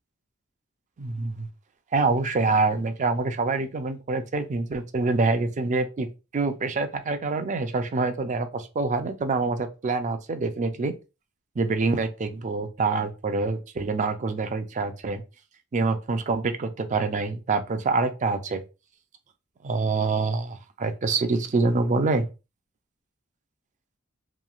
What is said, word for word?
হুম, হ্যাঁ, অবশ্যই। আর এটা আমাকে সবাই রিকমেন্ড করেছে। কিন্তু হচ্ছে যে দেখা গেছে যে একটু প্রেশারে থাকার কারণে সবসময় তো দেখা পসিবল হয় না। তবে আমার মাথায় প্ল্যান আছে ডেফিনিটলি যে 'ব্রেকিং ব্যাড' দেখব। তারপরে হচ্ছে যে 'নার্কোস' দেখার ইচ্ছা আছে। 'গেম অফ থ্রোনস' কমপ্লিট করতে পারে নাই। তারপর হচ্ছে আরেকটা আছে। আ আরেকটা সিরিজ কি যেন বলে?